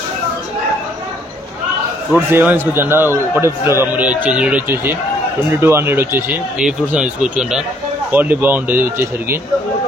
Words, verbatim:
Fruits ఏమైనా తీసుకోవచ్చు అంట. ఒకటే ఫ్రూట్ మరి వచ్చేసి రేట్ వచ్చేసి ట్వంటీ టూ హండ్రెడ్ వచ్చేసి ఏ ఫ్రూట్స్ అయినా తీసుకోవచ్చు అంట. క్వాలిటీ బాగుంటుంది వచ్చేసరికి.